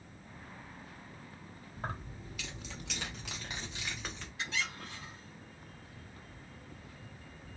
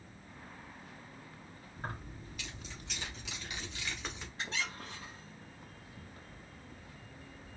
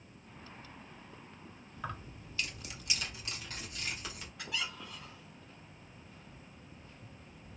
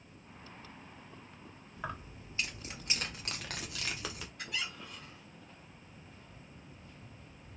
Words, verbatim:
(no speech)